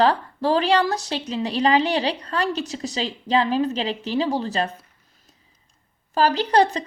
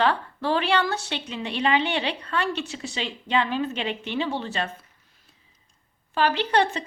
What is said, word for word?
doğru yanlış şeklinde ilerleyerek hangi çıkışa gelmemiz gerektiğini bulacağız. Fabrika atıkları